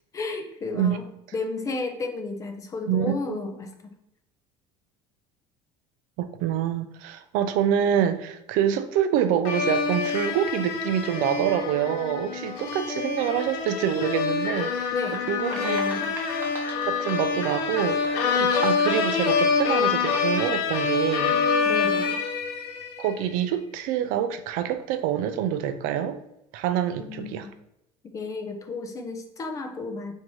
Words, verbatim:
그 막 음. 냄새 때문인지 하여튼 저는 음. 너무너무 맛있더라고요. 그렇구나. 아, 저는 그 숯불구이 먹으면서 약간 불고기 느낌이 좀 나더라고요. 혹시 똑같이 생각을 하셨을지 모르겠는데, 네. 불고기 같은 맛도 나고, 아, 그리고 제가 베트남에서 되게 궁금했던 게, 네네. 거기 리조트가 혹시 가격대가 어느 정도 될까요? 다낭 이쪽이요. 이게 그 도시는 식전하고 막